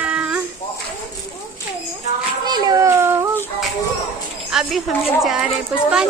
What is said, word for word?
Hello, अभी हम लोग जा रहे हैं पुष्पांजलि।